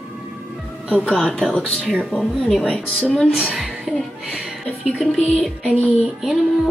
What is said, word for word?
Oh god, that looks terrible. Anyway, someone said, if you can be any animal